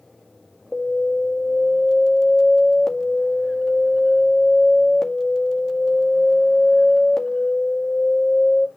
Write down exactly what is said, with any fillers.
(no speech)